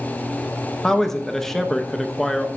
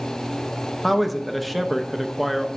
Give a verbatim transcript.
How is it that a shepherd could acquire